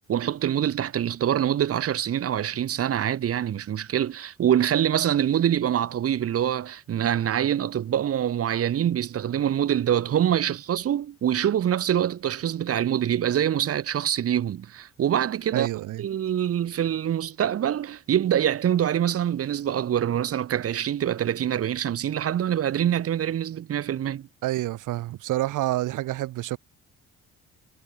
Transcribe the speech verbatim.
ونحط الموديل تحت الاختبار لمدة عشر سنين أو عشرين سنة عادي، يعني مش مشكلة. ونخلي مثلا الموديل يبقى مع طبيب، اللي هو ن- نعين أطباء م- معينين بيستخدموا الموديل دوت، هم يشخصوا ويشوفوا في نفس الوقت التشخيص بتاع الموديل، يبقى زي مساعد شخصي ليهم. وبعد كده ايوه ايوه. ال- في المستقبل يبدأ يعتمدوا عليه مثلا بنسبة أكبر، مثلا كانت عشرين تبقى تلاتين اربعين خمسين، لحد ما نبقى قادرين نعتمد عليه بنسبة مية في المية. ايوه فاهم، بصراحة دي حاجة احب اشوفها.